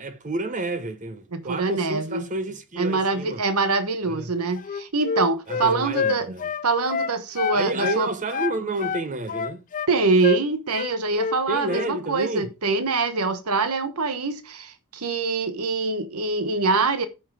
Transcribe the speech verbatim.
É pura neve, tem É pura quatro ou cinco neve. estações de esqui É lá em maravi cima. é maravilhoso, É. né. Então, É a coisa falando mais linda, da né. falando da sua Aí da aí na sua Austrália não não tem neve, né? Tem, tem, eu já ia falar Tem a mesma neve coisa, também? tem neve. A Austrália é um país que em em em área